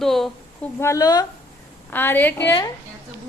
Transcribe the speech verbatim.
তো খুব ভালো। আর একে